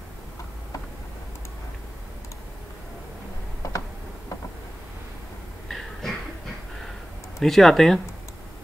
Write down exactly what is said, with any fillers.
नीचे आते हैं।